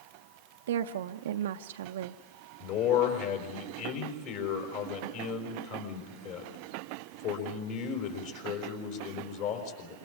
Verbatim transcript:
Therefore it must have lived. Nor had he any fear of an end coming to it, for he knew that his treasure was inexhaustible.